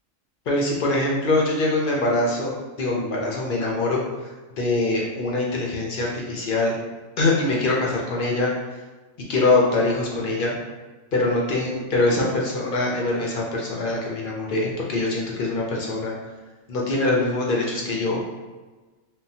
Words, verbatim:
Pero y si, por ejemplo, yo llego y me embarazo, digo, me embarazo, me enamoro de una inteligencia artificial y me quiero casar con ella y quiero adoptar hijos con ella, pero no te, pero esa persona, eh, bueno, esa persona de la que me enamoré, porque yo siento que es una persona, no tiene los mismos derechos que yo,